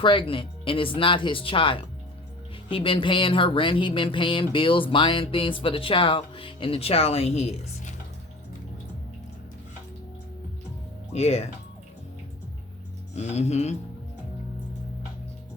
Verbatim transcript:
pregnant and it's not his child. He been paying her rent. He been paying bills, buying things for the child, and the child ain't his. Yeah. Mm-hmm.